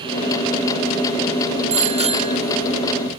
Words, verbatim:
(no speech)